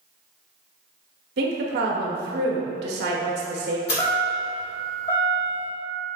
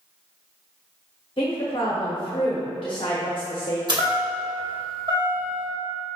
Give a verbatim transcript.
Think the problem through, decide what's the safest.